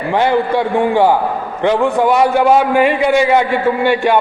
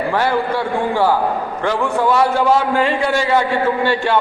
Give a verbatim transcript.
मैं उत्तर दूंगा। प्रभु सवाल जवाब नहीं करेगा कि तुमने क्या